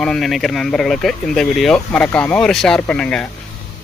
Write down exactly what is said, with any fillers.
நினைக்கிற நண்பர்களுக்கு இந்த வீடியோ மறக்காமல் ஒரு ஷேர் பண்ணுங்கள்.